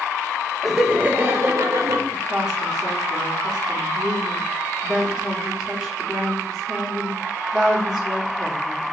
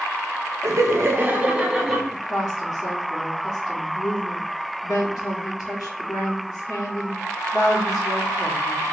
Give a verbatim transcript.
Frost himself, with accustomed movement, bent till he touched the ground, his hand, and bowed his white head to the